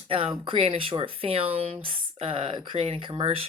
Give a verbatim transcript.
um, creating short films, uh, creating commercials.